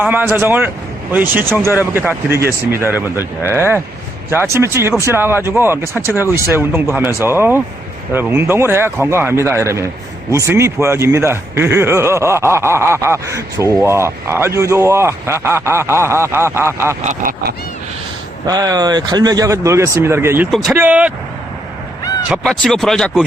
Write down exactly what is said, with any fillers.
하만사정을 우리 시청자 여러분께 다 드리겠습니다, 여러분들. 예. 자, 아침 일찍 일곱 시에 나와가지고 이렇게 산책을 하고 있어요. 운동도 하면서. 여러분, 운동을 해야 건강합니다, 여러분. 웃음이 보약입니다. 좋아. 아주 좋아. 아유, 갈매기하고 놀겠습니다. 이렇게 일동 차렷! 젖받치고 불알 잡고